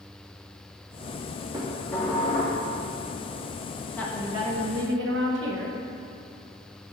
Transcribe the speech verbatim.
That would be better than leaving it around here.